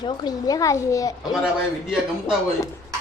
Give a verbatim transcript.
Yo, ini dia kasih. Kamera apa video kamu tahu?